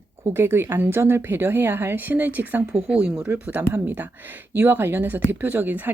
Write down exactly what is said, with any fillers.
고객의 안전을 배려해야 할 신의직상 보호 의무를 부담합니다. 이와 관련해서 대표적인 사례